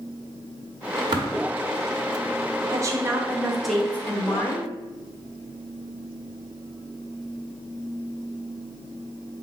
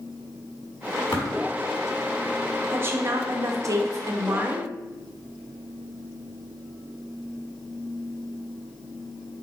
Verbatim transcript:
Had she not enough dates and wine?